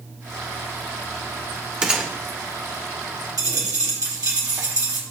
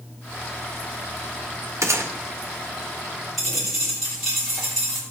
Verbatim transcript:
(no speech)